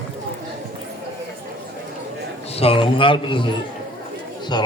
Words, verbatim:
Sağ olun. Her birinizi